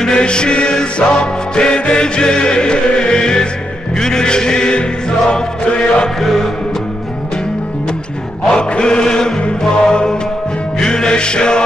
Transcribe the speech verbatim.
Güneşi zapt edeceğiz, güneşin zaptı yakın. Akın var güneşe